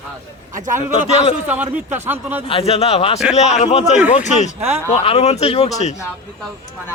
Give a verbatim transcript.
আচ্ছা আমি বলে ফাঁস হইছে আমার মিথ্যা সান্তনা দিছি। আচ্ছা না ফাঁস হলে আর পঞ্চাশ বকশিশ, হ্যাঁ আর পঞ্চাশ বকশিশ। আপনি তাও মানে